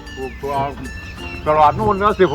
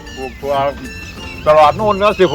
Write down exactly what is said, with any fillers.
ปลูกถั่วตลอดนู่นนะสิ